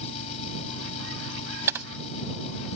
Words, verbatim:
(no speech)